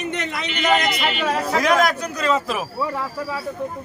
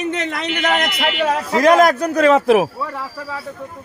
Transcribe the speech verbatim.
line line একজন করে মাত্র